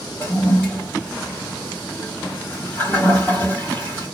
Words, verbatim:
(no speech)